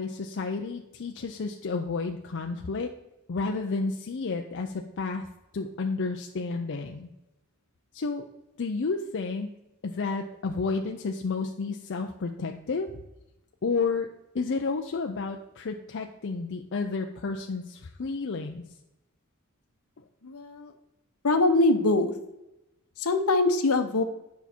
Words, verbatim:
Society teaches us to avoid conflict rather than see it as a path to understanding. So, do you think that avoidance is mostly self protective? Or is it also about protecting the other person's feelings? Well, probably both. Sometimes you avo-